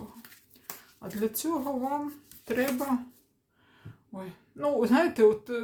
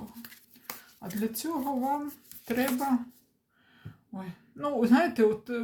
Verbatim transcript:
А для цього вам треба... Ой, ну, знаєте, от